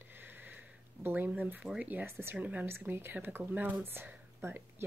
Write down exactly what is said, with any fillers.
blame them for it. Yes, a certain amount is going to be chemical amounts, but yeah.